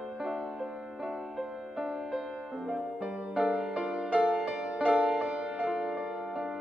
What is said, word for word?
(no speech)